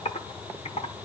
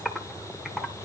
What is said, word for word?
(no speech)